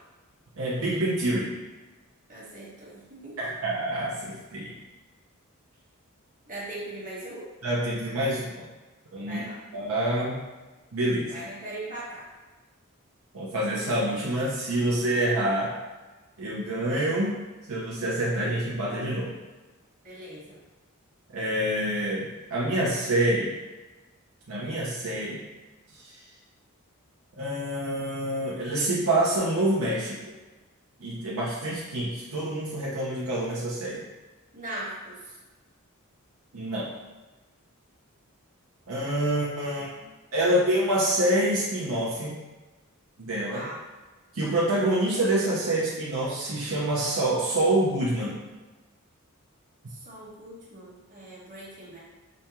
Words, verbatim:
É Big Bang Theory. Acertou. Ah, acertei. Dá tempo de mais um? Dá tempo de mais uma. Vai lá. Ah, beleza. Vai, eu quero empatar. Vamos fazer essa última. Se você errar, eu ganho. Se você acertar, a gente empata de novo. Beleza. É, a minha série, na minha série, uh, ela se passa no Novo México. E é bastante quente. Todo mundo reclama de calor nessa série. Narcos. Não. Uh, ela tem uma série spin-off dela, que o protagonista dessa série spin-off se chama Saul, Saul Goodman. Saul Goodman, é Breaking Bad.